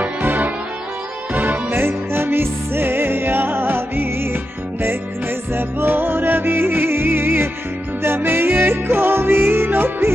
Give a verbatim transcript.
Neka mi se javi, nek ne zaboravi da me je ko vino pije.